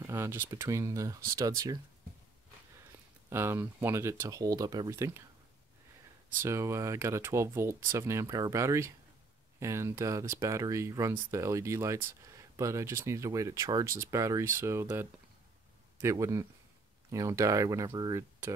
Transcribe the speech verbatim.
uh, just between the studs here. Um, wanted it to hold up everything. So I uh, got a twelve volt seven amp hour battery, and uh, this battery runs the L E D lights, but I just needed a way to charge this battery so that it wouldn't, you know, die whenever it uh,